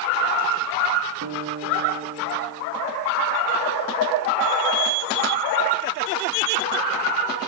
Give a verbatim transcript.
(no speech)